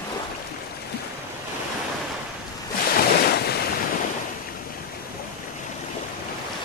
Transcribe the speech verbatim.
(no speech)